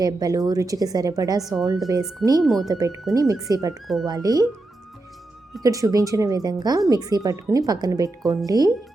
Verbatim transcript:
రెబ్బలు, రుచికి సరిపడా సాల్ట్ వేసుకుని మూత పెట్టుకుని మిక్సీ పట్టుకోవాలి. ఇక్కడ చూపించిన విధంగా మిక్సీ పట్టుకుని పక్కన పెట్టుకోండి.